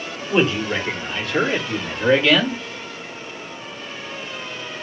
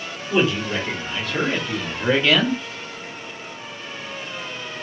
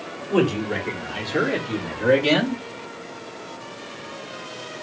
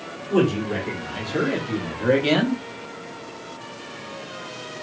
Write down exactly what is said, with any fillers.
Would you recognize her if you met her again?